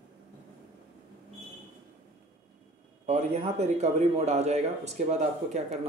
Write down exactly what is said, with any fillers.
और यहाँ पे रिकवरी मोड आ जाएगा। उसके बाद आपको क्या करना